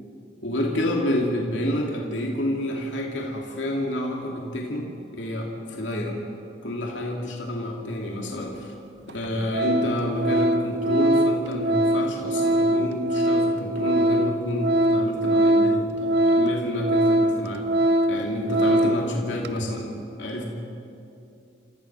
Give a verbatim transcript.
وغير كده ب- بتبين لك قد ايه كل حاجة حرفيا لها علاقة بالتكنو هي في دايرة، كل حاجة بتشتغل مع التاني. مثلا آه انت مجالك كنترول، فانت ما ينفعش اصلا تكون تشتغل في الكنترول من غير ما تكون اتعاملت مع الامبيدد. طب مية في المية كده اتعاملت معاه، يعني انت اتعاملت مع تشيبات مثلا، عرفت